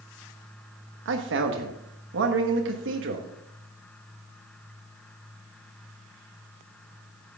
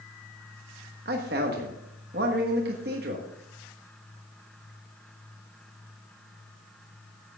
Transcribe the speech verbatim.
I found him, wandering in the cathedral.